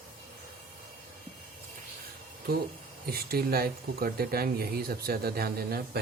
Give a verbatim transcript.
तो still life को करते टाइम यही सबसे ज़्यादा ध्यान देना है।